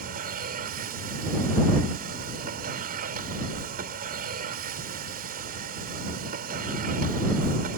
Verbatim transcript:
(no speech)